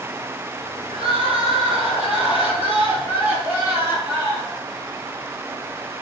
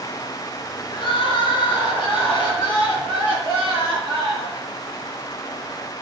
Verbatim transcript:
(no speech)